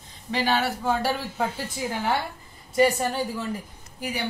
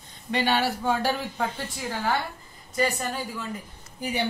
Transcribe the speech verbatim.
Banaras border with పట్టు చీరలా చేశాను. ఇదిగోండి, ఇది